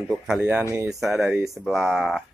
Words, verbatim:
Untuk kalian nih, saya dari sebelah